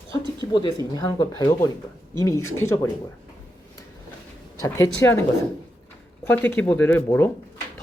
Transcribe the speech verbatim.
쿼티 키보드에서 이미 하는 걸 배워버린 거야. 이미 익숙해져 버린 거야. 자, 대체하는 것은 쿼티 키보드를 뭐로?